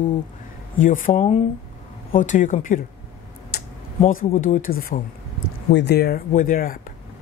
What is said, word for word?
to your phone or to your computer. Most people do it to the phone with their with their app.